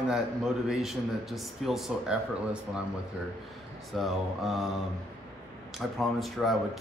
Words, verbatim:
that motivation that just feels so effortless when I'm with her. So um, I promised her I would